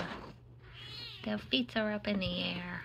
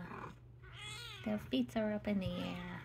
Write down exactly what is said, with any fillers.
Their feet are up in the air.